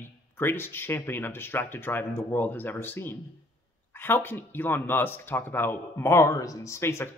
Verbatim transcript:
greatest champion of distracted driving the world has ever seen. How can Elon Musk talk about Mars and space